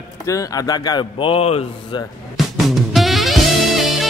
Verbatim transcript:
A da Garbosa.